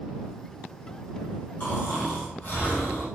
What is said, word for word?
(no speech)